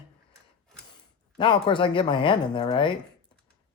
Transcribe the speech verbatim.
Now, of course, I can get my hand in there, right?